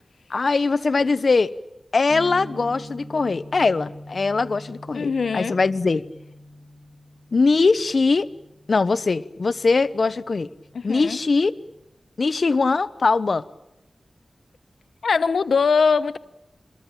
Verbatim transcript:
Aí você vai dizer, ela gosta de correr. Ela, ela gosta de correr. Aí você Uhum. vai dizer, Nishi. Não, você. Você gosta de correr. Uhum. Nishi. Nishi Juan Palma. É, não mudou muito.